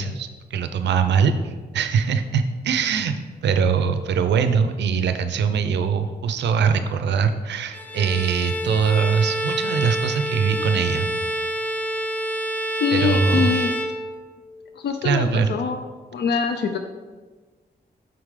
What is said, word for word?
que lo tomaba mal. Pero, pero bueno, y la canción me llevó justo a recordar eh, todas, muchas de las cosas que viví con ella. Pero, Sí, y justo me claro, claro. pasó una situación